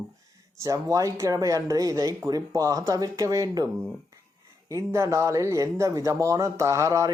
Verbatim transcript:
செவ்வாய்க்கிழமை அன்று இதை குறிப்பாக தவிர்க்க வேண்டும். இந்த நாளில் எந்த விதமான தகராறு